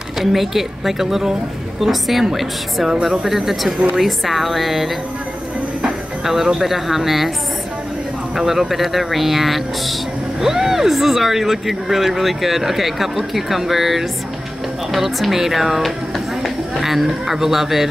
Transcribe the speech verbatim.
and make it like a little little sandwich. So a little bit of the tabbouleh salad, a little bit of hummus, a little bit of the ranch. Ooh, this is already looking really, really good. Okay, a couple cucumbers, a little tomato, and our beloved